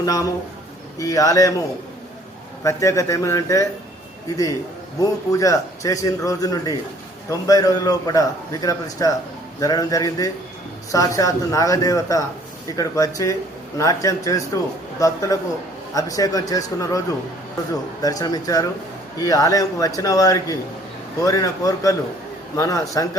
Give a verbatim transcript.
ఉన్నాము. ఈ ఆలయము ప్రత్యేకత ఏమిటంటే ఇది భూమి పూజ చేసిన రోజు నుండి తొంభై రోజుల కూడా విగ్రహ ప్రతిష్ఠ జరగడం జరిగింది. సాక్షాత్ నాగదేవత ఇక్కడికి వచ్చి నాట్యం చేస్తూ భక్తులకు అభిషేకం చేసుకున్న రోజు రోజు దర్శనమిచ్చారు. ఈ ఆలయంకు వచ్చిన వారికి కోరిన కోరికలు మన సంకల్ప